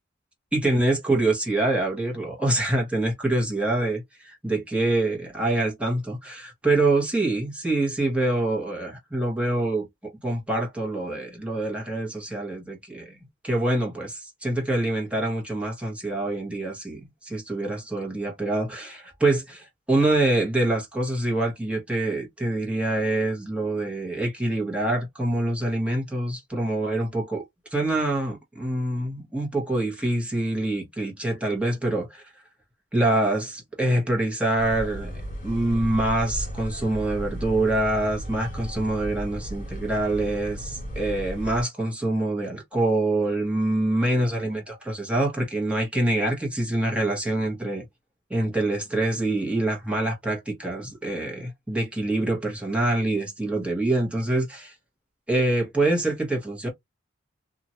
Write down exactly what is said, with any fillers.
Y tenés curiosidad de abrirlo, o sea, tenés curiosidad de, de qué hay al tanto. Pero sí, sí, sí veo, eh, lo veo, co- comparto lo de, lo de las redes sociales, de que, que bueno, pues siento que alimentara mucho más tu ansiedad hoy en día si, si estuvieras todo el día pegado. Pues una de, de las cosas igual que yo te, te diría es lo de equilibrar como los alimentos, promover un poco, suena mm, un poco difícil y cliché tal vez, pero las eh, priorizar más consumo de verduras, más consumo de granos integrales, eh, más consumo de alcohol, menos alimentos procesados, porque no hay que negar que existe una relación entre, entre el estrés y, y las malas prácticas eh, de equilibrio personal y de estilos de vida. Entonces, eh, puede ser que te funcione